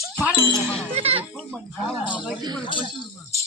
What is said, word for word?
பாடா எப்போ பண்ணா